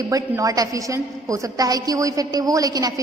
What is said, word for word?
But not efficient. हो सकता है कि वो इफेक्टिव हो लेकिन